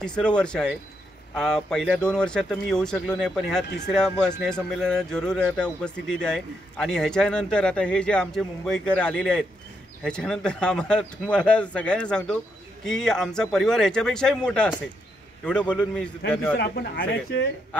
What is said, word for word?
तिसरं वर्ष आहे. पहिल्या दोन वर्षात तर मी येऊ शकलो नाही, पण ह्या तिसऱ्या स्नेहसंमेलनात जरूर आता उपस्थिती आहे. आणि ह्याच्यानंतर आता हे जे आमचे मुंबईकर आलेले आहेत, ह्याच्यानंतर आम्हाला तुम्हाला सगळ्यांना सांगतो की आमचा परिवार ह्याच्यापेक्षाही मोठा असेल. एवढं बोलून मी धन्यवाद. आपण आर्याचे